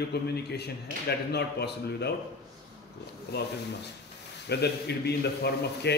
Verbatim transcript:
जो communication है, that is not possible without without mask. Whether it be in the form of carrying